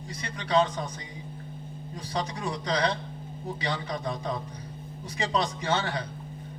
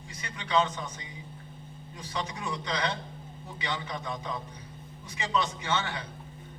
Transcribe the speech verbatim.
इसी प्रकार से जो सतगुरु होता है वो ज्ञान का दाता होता है। उसके पास ज्ञान है